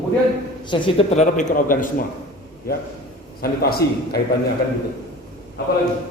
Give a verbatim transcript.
Kemudian sensitif terhadap mikroorganisme, ya, sanitasi kaitannya kan gitu. Apalagi